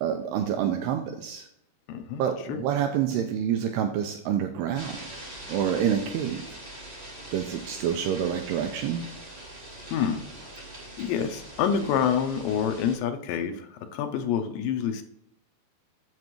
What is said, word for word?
uh, on the on the compass. Hmm. But Sure. what happens if you use a compass underground or in a cave? Does it still show the right direction? Hmm. Yes, underground or inside a cave, a compass will usually